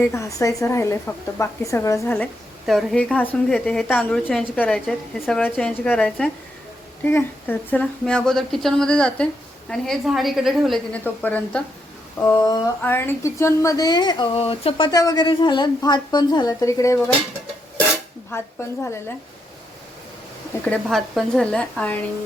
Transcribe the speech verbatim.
हे घासायचं राहिलंय फक्त, बाकी सगळं झालंय. तर हे घासून घेते. हे तांदूळ चेंज करायचे, हे सगळं चेंज करायचं आहे. ठीक आहे. तर चला मी अगोदर किचनमध्ये जाते आणि हे झाड इकडे ठेवले तिने तोपर्यंत. आणि किचनमध्ये चपात्या वगैरे झाल्यात, भात पण झाला. तर इकडे बघा भात पण झालेला आहे, इकडे भात पण झालं आहे. आणि